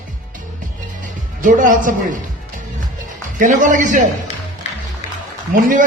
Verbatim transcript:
জোৰদাৰ হাত চাপৰি কেনেকুৱা লাগিছে মুন্নি